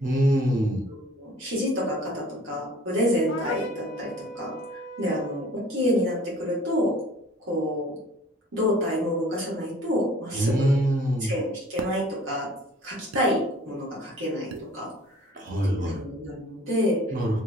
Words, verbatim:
うーん。肘とか肩とか腕全体だったりとか、で、あの、おっきい絵になってくると、こう、胴体も動かさないとまっうすぐーん。線を引けないとか、描きたいものが描けないとかっはいはい。ていう風になるのでなる